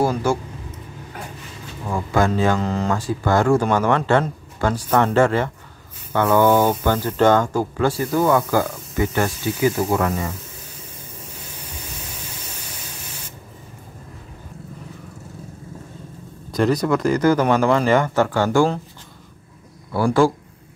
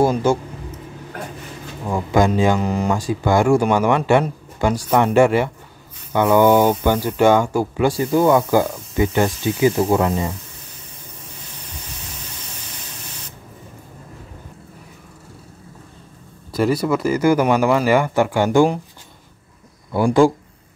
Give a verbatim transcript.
untuk oh, ban yang masih baru teman-teman, dan ban standar ya. Kalau ban sudah tubeless itu agak beda sedikit ukurannya. Jadi seperti itu teman-teman ya, tergantung untuk